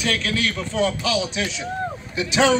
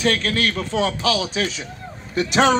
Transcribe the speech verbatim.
Take a knee before a politician. The terror